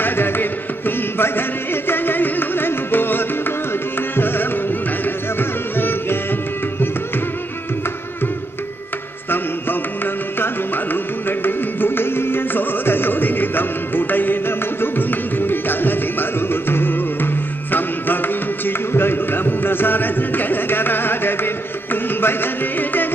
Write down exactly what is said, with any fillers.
Saraj Kalagara Devin Kumbhagare